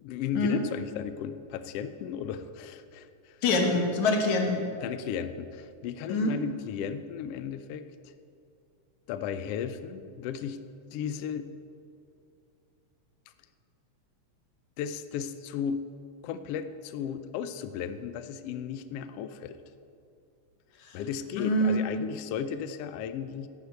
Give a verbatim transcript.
Wie wie nennst du eigentlich Mhm. deine Kunden? Patienten oder? Klienten, sind meine Klienten. Deine Klienten. Wie kann ich meinen Mhm. Klienten im Endeffekt dabei helfen, wirklich diese das das zu komplett zu auszublenden, dass es ihnen nicht mehr auffällt? Weil das geht. Also, eigentlich Hm. sollte das ja eigentlich